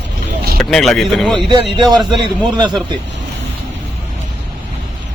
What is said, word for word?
ಘಟನೆಗಳಾಗಿತ್ತು. ಇದೇ ಇದೇ ವರ್ಷದಲ್ಲಿ ಇದು ಮೂರನೇ ಸರ್ತಿ.